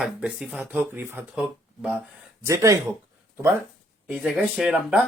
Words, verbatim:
থাকবে, সিফাত হোক, রিফাত হোক বা যেটাই হোক, তোমার এই জায়গায় সে নামটা